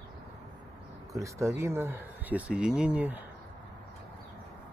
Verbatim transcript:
Крестовина, все соединения.